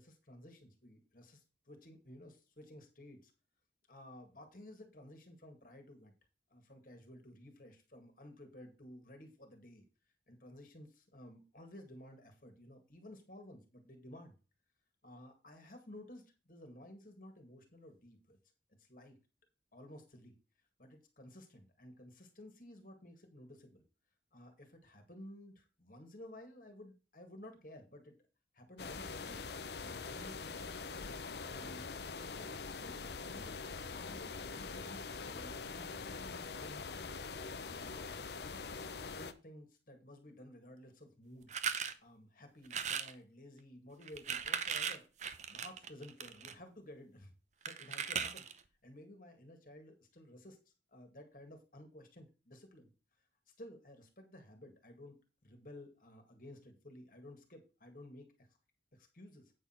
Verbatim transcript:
resist transitions, we resist switching, you know, switching states. Uh, bathing is a transition from dry to wet, uh, from casual to refreshed, from unprepared to ready for the day. And transitions um, always demand effort, you know, even small ones, but they demand. Uh, I have noticed this annoyance is not emotional or deep. It's it's light, almost silly, but it's consistent, and consistency is what makes it noticeable. Uh, if it happened once in a while, I would I would not care, but it happened every day. Every um, it and almost every day, almost every day, and it is those things that must be done regardless of mood. Um, happy, sad, lazy, motivated, whatsoever. Marx doesn't care. You have to get it done. It has to happen. And maybe my inner child still resists uh, that kind of unquestioned discipline. Still, I respect the habit. I don't rebel uh, against it fully. I don't skip. I don't make ex- excuses.